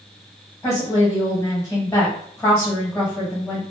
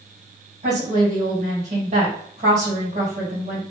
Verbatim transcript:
Presently the old man came back, crosser and gruffer than when